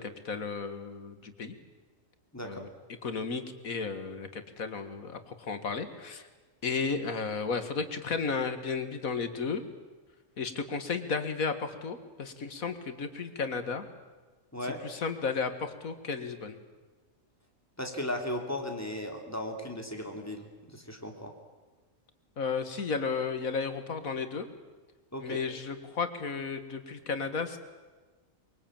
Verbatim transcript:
capitale euh, du pays, euh, D'accord. économique et euh, la capitale en- à proprement parler. Et euh, ouais, faudrait que tu prennes un Airbnb dans les deux. Et je te conseille d'arriver à Porto parce qu'il me semble que depuis le Canada, c'est Ouais. plus simple d'aller à Porto qu'à Lisbonne. Parce que l'aéroport n'est dans aucune de ces grandes villes, de ce que je comprends. Euh, si, il y a le, il y a l'aéroport dans les deux, Ok. mais je crois que depuis le Canada,